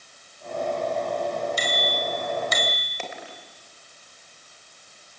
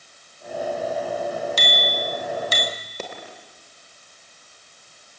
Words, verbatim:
(no speech)